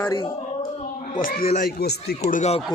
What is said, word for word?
बसलेला एक वस्ती कोडगाव